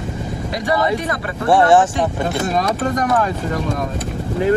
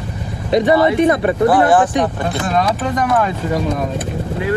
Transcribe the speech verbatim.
Erdza Martina, preto. Da, jasná, preto. Ja som napredám aj si domov.